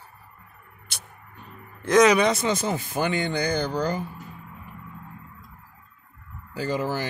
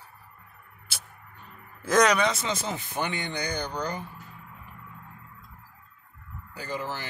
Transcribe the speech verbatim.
Yeah, man, I smell something funny in the air, bro. There go the rain.